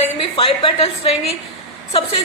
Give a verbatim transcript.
में five petals रहेंगे। सबसे